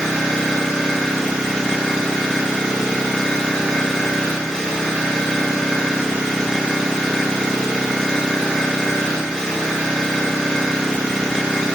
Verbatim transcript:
(no speech)